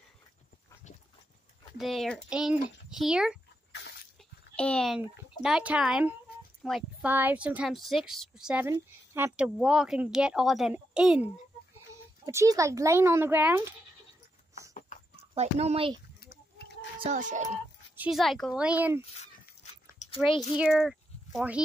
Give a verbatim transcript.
they're in here, and nighttime, like five, sometimes six, seven, I have to walk and get all them in. But she's like laying on the ground, like normally, so I'll show you. She's like laying right here or here.